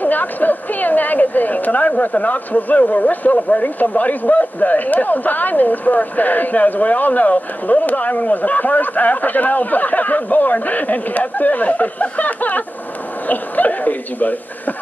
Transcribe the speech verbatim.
Knoxville C M Magazine. Tonight we're at the Knoxville Zoo where we're celebrating somebody's birthday. Little Diamond's birthday. Now, as we all know, Little Diamond was the first African elephant ever born in captivity. I hate you, buddy.